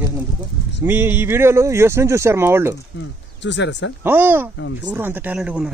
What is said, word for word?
మీ ఈ వీడియోలో యూఎస్ నుంచి చూసారు మా వాళ్ళు. చూసారా సార్? ఎవరు అంత టాలెంట్గా ఉన్నారు?